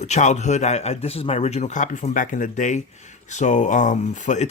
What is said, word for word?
childhood. I, I this is my original copy from back in the day. So um, for it